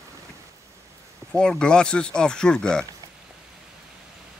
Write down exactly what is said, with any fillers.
Four glasses of sugar.